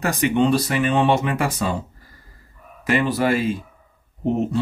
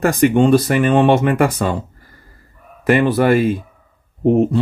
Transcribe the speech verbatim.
a segunda sem nenhuma movimentação. Temos aí o